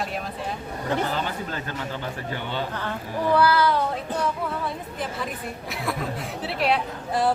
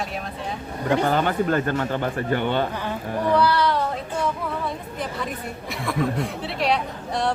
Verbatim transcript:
kali ya Mas ya. Berapa Tadi... lama sih belajar mantra bahasa Jawa? Uh-huh. Uh. Wow, itu aku hafalnya setiap hari sih. Jadi kayak uh,